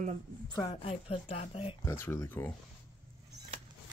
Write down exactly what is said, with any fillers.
On the front, I put that there. That's really cool.